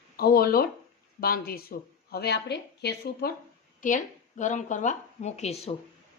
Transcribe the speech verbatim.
આવો લોટ બાંધીશું। હવે આપણે ગેસ ઉપર તેલ ગરમ કરવા મૂકીશું।